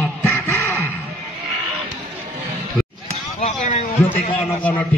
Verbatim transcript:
Yo teko ana kono